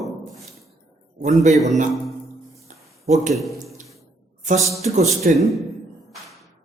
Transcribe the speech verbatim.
One by ஒன்னா. Okay, first question,